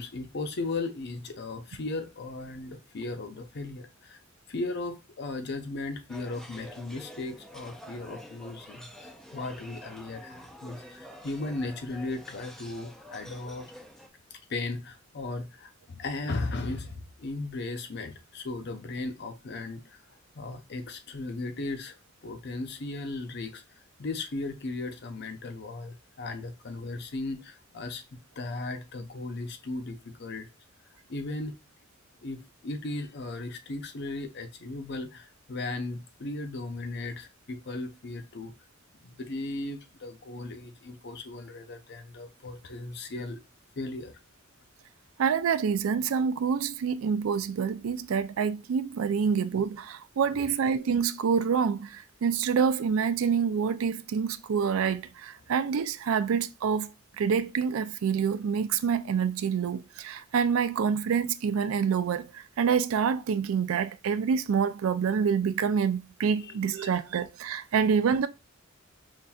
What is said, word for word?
impossible is uh, fear and fear of the failure. Fear of uh, judgment, fear of making mistakes, or fear of losing what we earlier had. Means human naturally try to adapt pain or uh, means embracement. So the brain often uh, extricates potential risks. This fear creates a mental wall and convincing us that the goal is too difficult. Even if it is uh, restrictively achievable, when fear dominates, people fear to believe the goal is impossible rather than the potential failure. Another reason some goals feel impossible is that I keep worrying about what if I things go wrong instead of imagining what if things go right. And this habits of predicting a failure makes my energy low and my confidence even a lower. And I start thinking that every small problem will become a big distractor. And even though